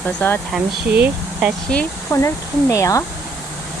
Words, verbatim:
그래서 잠시 다시 폰을 켰네요.